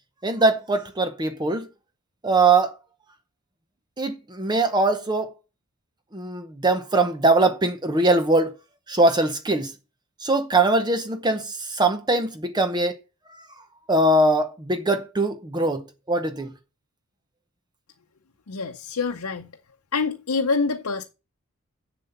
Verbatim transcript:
In that particular people, uh, it may also mm, them from developing real world social skills. So conversation can sometimes become a uh, bigger to growth. What do you think? Yes, you're right. And even the person